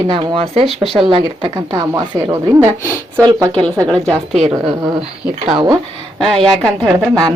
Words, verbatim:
ಅಮಾವಾಸ್ಯೆ ಸ್ಪೆಷಲ್ ಆಗಿರ್ತಕ್ಕಂಥ ಅಮಾವಾಸ್ಯೆ ಇರೋದ್ರಿಂದ ಸ್ವಲ್ಪ ಕೆಲಸಗಳು ಜಾಸ್ತಿ ಇರೋ ಇರ್ತಾವೆ. ಯಾಕಂತ ಹೇಳಿದ್ರೆ ನಾನು